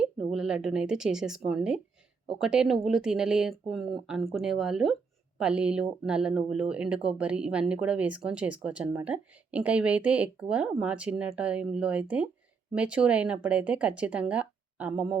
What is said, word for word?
నువ్వుల లడ్డూని అయితే చేసేసుకోండి. ఒకటే నువ్వులు తినలేకు అనుకునే వాళ్ళు పల్లీలు, నల్ల నువ్వులు, ఎండు కొబ్బరి ఇవన్నీ కూడా వేసుకొని చేసుకోవచ్చు అనమాట. ఇంకా ఇవైతే ఎక్కువ మా చిన్న టైంలో అయితే మెచ్యూర్ అయినప్పుడైతే ఖచ్చితంగా అమ్మమ్మ